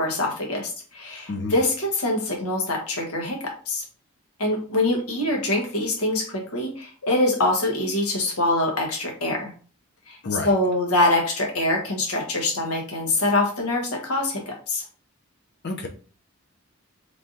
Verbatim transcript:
esophagus. Mm-hmm. This can send signals that trigger hiccups. And when you eat or drink these things quickly, it is also easy to swallow extra air. Right. So that extra air can stretch your stomach and set off the nerves that cause hiccups. Okay.